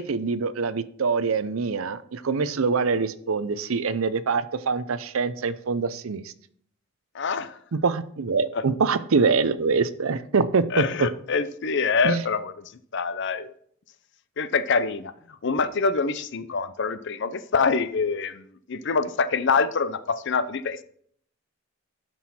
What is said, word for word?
il libro La vittoria è mia, il commesso lo guarda e risponde: sì, è nel reparto fantascienza in fondo a sinistra. Ah. Un po' attivello, un po' attivello questo. Eh, eh sì, eh, però buona città, dai. Questa è carina. Un mattino due amici si incontrano, il primo che sai, eh, il primo che sa che l'altro è un appassionato di pesca.